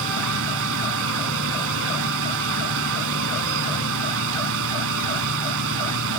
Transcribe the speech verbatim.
(no speech)